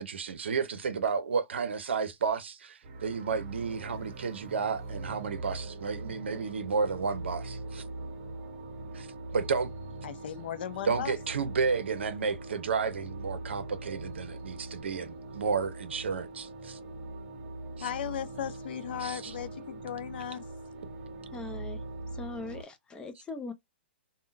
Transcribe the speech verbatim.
Interesting. So you have to think about what kind of size bus that you might need, how many kids you got, and how many buses. Maybe maybe you need more than one bus. But don't I say more than one don't bus? Get too big and then make the driving more complicated than it needs to be and more insurance. Hi, Alyssa, sweetheart. Glad you could join us. Hi. Sorry. It's a